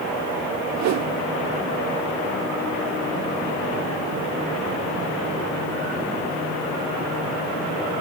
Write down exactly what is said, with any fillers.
(no speech)